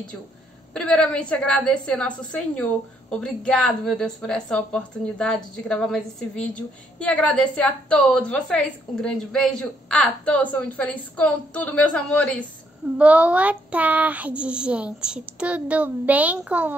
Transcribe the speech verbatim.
vídeo. Primeiramente, agradecer nosso Senhor. Obrigado, meu Deus, por essa oportunidade de gravar mais esse vídeo. E agradecer a todos vocês. Um grande beijo a todos. Sou muito feliz com tudo, meus amores. Boa tarde, gente. Tudo bem com vocês?